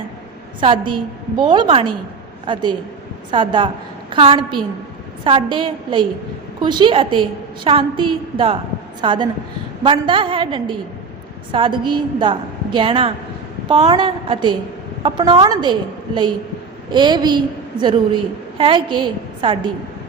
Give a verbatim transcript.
ਸਾਦੀ ਬੋਲ ਬਾਣੀ ਅਤੇ ਸਾਦਾ ਖਾਣ ਪੀਣ ਸਾਡੇ ਲਈ ਖੁਸ਼ੀ ਅਤੇ ਸ਼ਾਂਤੀ ਦਾ ਸਾਧਨ ਬਣਦਾ ਹੈ। ਡੰਡੀ ਸਾਦਗੀ ਦਾ ਗਹਿਣਾ ਪਾਉਣ ਅਤੇ ਅਪਣਾਉਣ ਦੇ ਲਈ ਇਹ ਵੀ ਜ਼ਰੂਰੀ ਹੈ ਕਿ ਸਾਡੀ